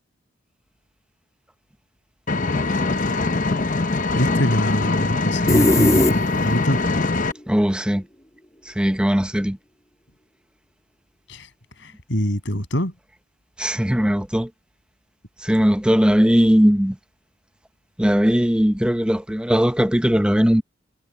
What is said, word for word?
Este, Naruto. Oh, sí. Sí, qué buena serie. ¿Y te gustó? Sí, me gustó. Sí, me gustó. La vi. La vi, creo que los primeros dos capítulos la vi en un